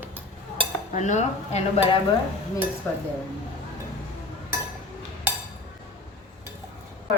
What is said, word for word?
અને એનો બરાબર મિક્સ કરી દેવાનું.